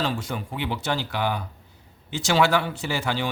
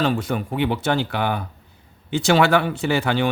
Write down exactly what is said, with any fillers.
무슨 고기 먹자니까 이 층 화장실에 다녀온